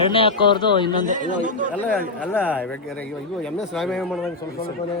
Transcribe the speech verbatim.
ಎರಡನೇ ಅಕ್ಕ ಅವ್ರದ್ದು ಇನ್ನೊಂದು ಎಲ್ಲ ಎಲ್ಲ ಇದು ಎಮ್ ಎಸ್ ರಾಮಾಯಣ ಮಾಡಿದಂಗೆ ಸ್ವಲ್ಪ ಸ್ವಲ್ಪ